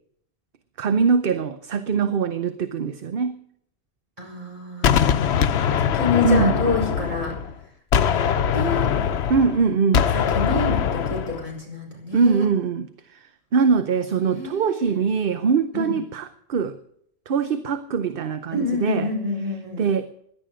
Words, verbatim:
髪の毛の先の方に塗っていくんですよね。ああ、先にじゃあ頭皮からうんうんうん先に持ってくって感じなんだね。うんうんうん。なのでその頭皮に本当にパック頭皮パックみたいな感じで、で